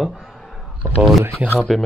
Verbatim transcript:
और यहाँ पे मैं